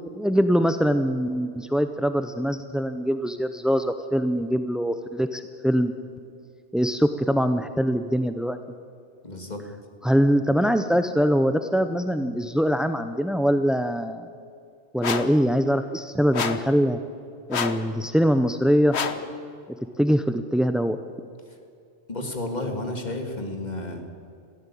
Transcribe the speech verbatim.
اجيب له مثلا شويه رابرز، مثلا يجيب له زياد زازا في فيلم، يجيب له فليكس في فيلم. السك طبعا محتل الدنيا دلوقتي. بالظبط. هل طب انا عايز اسالك سؤال، هو ده بسبب مثلا الذوق العام عندنا ولا ولا ايه؟ عايز اعرف ايه السبب اللي خلى السينما المصريه تتجه في الاتجاه دوت. بص والله وانا شايف ان